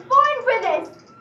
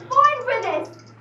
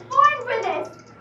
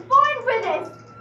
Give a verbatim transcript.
Born for this.